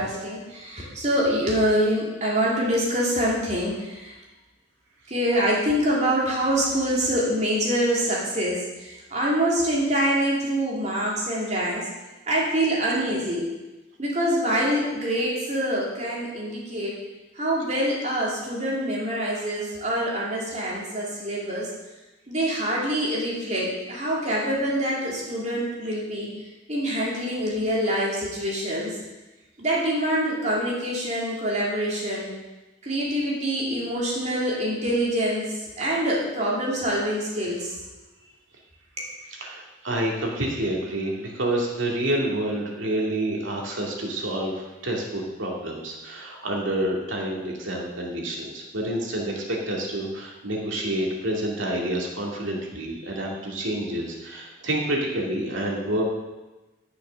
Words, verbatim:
asking. So, uh, I want to discuss something. Okay, I think about how schools uh, measure success almost entirely through marks and ranks. I feel uneasy because while grades uh, can indicate how well a student memorizes or understands a syllabus, they hardly reflect how capable that student will be in handling real life situations that demand communication, collaboration, creativity, emotional intelligence, and problem solving skills. I completely agree because the real world really asks us to solve textbook problems under timed exam conditions, but instead expect us to negotiate present ideas confidently, adapt to changes, think critically, and work